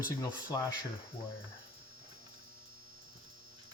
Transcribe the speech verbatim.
signal flasher wire.